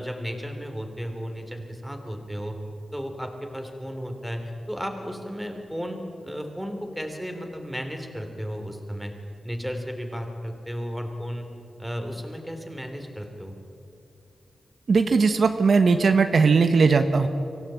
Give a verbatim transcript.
जब नेचर में होते हो, नेचर के साथ होते हो, तो आपके पास फ़ोन होता है, तो आप उस समय फ़ोन अ, फ़ोन को कैसे मतलब मैनेज करते हो उस समय? नेचर से भी बात करते हो और फ़ोन अ, उस समय कैसे मैनेज करते हो? देखिए, जिस वक़्त मैं नेचर में टहलने के लिए जाता हूँ,